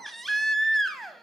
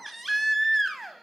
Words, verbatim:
(no speech)